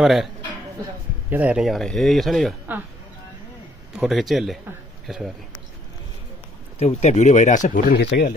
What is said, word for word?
ये नहीं आ रहा है ये नहीं फोटो खींचे ले तो वीडियो भइरहेछ फोटो खिच्छ कि